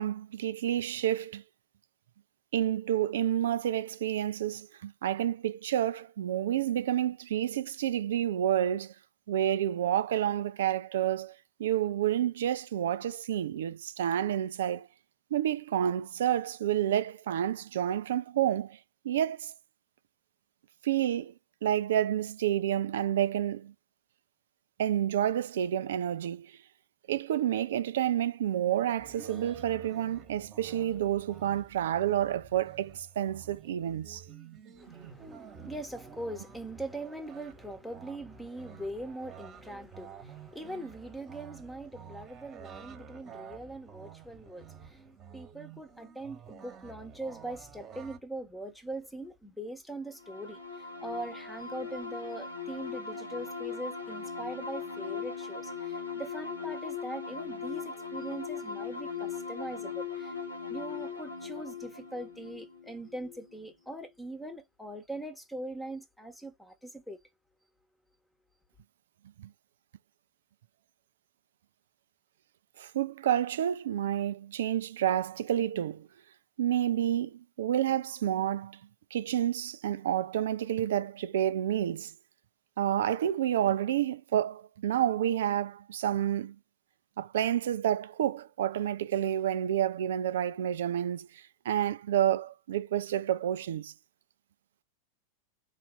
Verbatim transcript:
completely shift into immersive experiences. I can picture movies becoming three sixty degree worlds where you walk along the characters. You wouldn't just watch a scene, you'd stand inside. Maybe concerts will let fans join from home, yet feel like they're in the stadium and they can enjoy the stadium energy. It could make entertainment more accessible for everyone, especially those who can't travel or afford expensive events. Yes, of course, entertainment will probably be way more interactive. Even video games might blur the line between real and virtual worlds. People could attend book launches by stepping into a virtual scene based on the story, or hang out in the themed digital spaces inspired by favorite shows. The fun part is that you know these experiences might be customizable. You could choose difficulty, intensity, or even alternate storylines as you participate. Food culture might change drastically too. Maybe we'll have smart kitchens and automatically that prepare meals. Uh, I think we already, for now, we have some appliances that cook automatically when we have given the right measurements and the requested proportions.